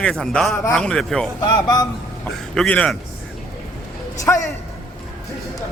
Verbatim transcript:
에 산다 강훈우 대표. 여기는 차에